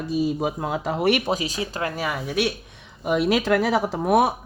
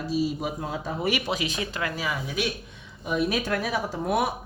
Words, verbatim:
lagi buat mengetahui posisi trennya. Jadi uh, ini trennya udah ketemu.